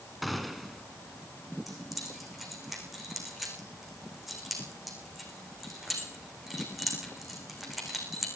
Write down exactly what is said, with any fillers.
(no speech)